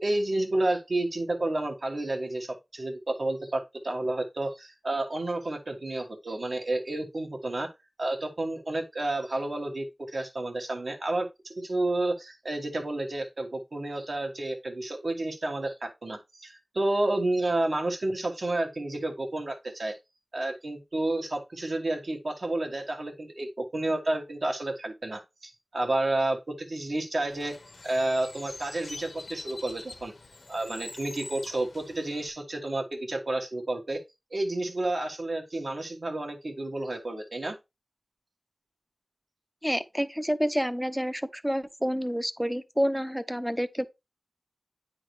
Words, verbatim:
এই জিনিসগুলো আর কি চিন্তা করলে আমার ভালোই লাগে যে সবকিছু যদি কথা বলতে পারতো তাহলে হয়তো আহ অন্যরকম একটা দুনিয়া হতো, মানে এ- এরকম হতো না। আহ, তখন অনেক আহ, ভালো ভালো দিক উঠে আসতো আমাদের সামনে। আবার কিছু কিছু আহ, যেটা বললে যে একটা গোপনীয়তার যে একটা বিষয়, ওই জিনিসটা আমাদের থাকতো না। তো উম, আহ, মানুষ কিন্তু সবসময় আর কি নিজেকে গোপন রাখতে চায়। আহ, কিন্তু সবকিছু যদি আর কি কথা বলে দেয় তাহলে কিন্তু এই গোপনীয়তা কিন্তু আসলে থাকবে না। আবার আহ, প্রতিটি জিনিস চায় যে আহ, তোমার কাজের বিচার করতে শুরু করবে তখন। আহ, মানে তুমি কি করছো প্রতিটা জিনিস হচ্ছে তোমাকে বিচার করা শুরু করবে। এই জিনিসগুলো আসলে আর কি মানসিক ভাবে অনেকই দুর্বল হয়ে পড়বে, তাই না? হ্যাঁ, দেখা যাবে যে আমরা যারা সবসময় ফোন ইউজ করি, ফোন হয়তো আমাদেরকে